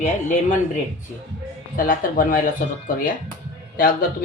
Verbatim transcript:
Lemon ब्रेडची. चला तर बनवायला सुरुवात करूया. त्या अगोदर